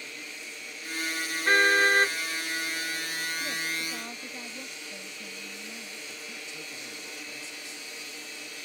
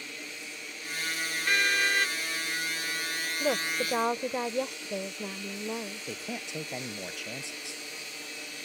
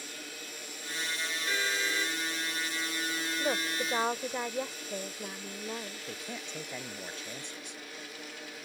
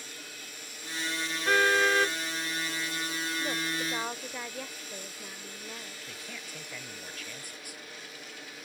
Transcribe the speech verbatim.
Look, the dog who died yesterday is now being married. They can't take any more chances.